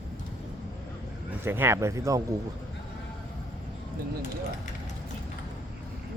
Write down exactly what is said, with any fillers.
เสียงแหบเลยที่ต้องกูหนึ่งหนึ่งด้วย